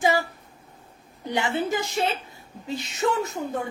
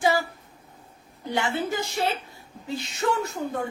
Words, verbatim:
lavender shade, ভীষণ সুন্দর